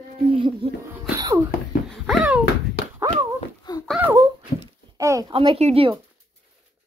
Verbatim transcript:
Ow! Ow! Ow! Ow! Hey, I'll make you a deal.